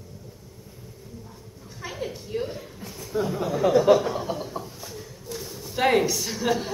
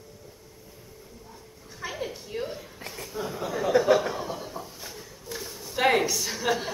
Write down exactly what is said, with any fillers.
Kind of cute. Thanks.